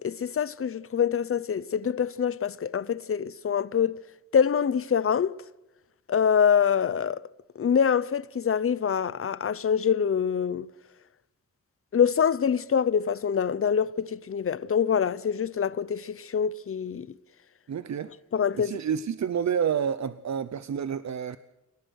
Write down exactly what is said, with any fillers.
Et c'est ça ce que je trouve intéressant, c'est ces deux personnages, parce qu'en fait, c'est sont un peu tellement différentes, euh, mais en fait, qu'ils arrivent à, à- à changer le, le sens de l'histoire d'une façon dans, dans leur petit univers. Donc voilà, c'est juste la côté fiction qui, Ok. Et si, parenthèse. et si je te demandais un, un- un personnage euh,